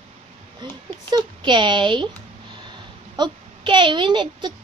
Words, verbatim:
It's okay. Okay, we need to